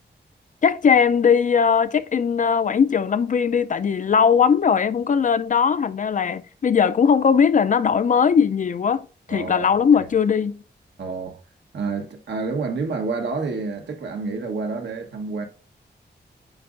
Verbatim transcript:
Chắc cho em đi ờ, check in ờ, quảng trường Lâm Viên đi, tại vì lâu lắm rồi em không có lên đó, thành ra là bây giờ cũng không có biết là nó đổi mới gì nhiều á. Thiệt là lâu Ồ, lắm rồi chưa đi. ồ, à, à, đúng rồi, nếu mà qua đó thì chắc là anh nghĩ là qua đó để tham quan